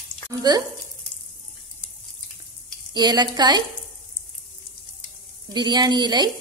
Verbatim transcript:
கிராம்பு, ஏலக்காய், பிரியாணி இலை,